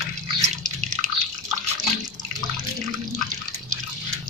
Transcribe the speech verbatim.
(no speech)